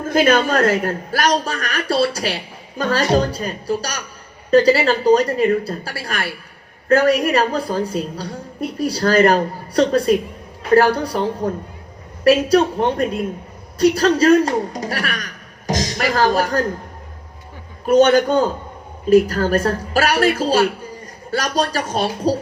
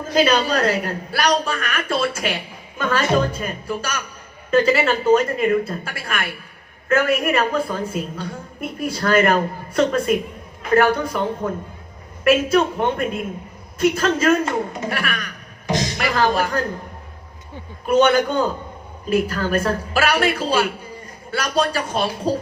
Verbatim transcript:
ให้นามว่าอะไรกันเรามหาโจรแฉะมหาโจรแฉะถูกต้องเราจะแนะนำตัวให้ท่านได้รู้จักท่านเป็นใครเราเองให้นามว่าสอนสิงห์นี่พี่ชายเราสุประสิทธิ์เราทั้งสองคนเป็นเจ้าของแผ่นดินที่ท่านยืนอยู่ไม่หาว่าท่านกลัวแล้วก็หลีกทางไปซะเราไม่กลัวเราบนเจ้าของคุก